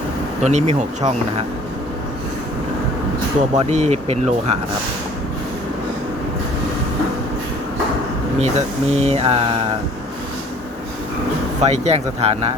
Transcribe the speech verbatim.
ตัวนี้มีหกช่องนะฮะตัวบอดี้เป็นโลหะครับมีมีอ่าไฟแจ้งสถานะ